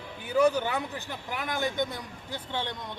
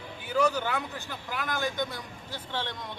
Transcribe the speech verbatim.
ఈరోజు రామకృష్ణ ప్రాణాలైతే మేము తీసుకురాలేము.